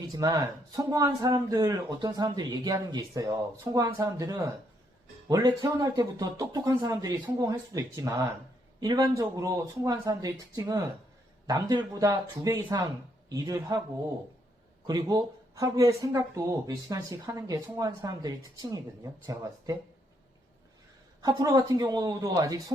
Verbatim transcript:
이지만 성공한 사람들, 어떤 사람들이 얘기하는 게 있어요. 성공한 사람들은 원래 태어날 때부터 똑똑한 사람들이 성공할 수도 있지만 일반적으로 성공한 사람들의 특징은 남들보다 두 배 이상 일을 하고 그리고 하루에 생각도 몇 시간씩 하는 게 성공한 사람들의 특징이거든요. 제가 봤을 때. 하프로 같은 경우도 아직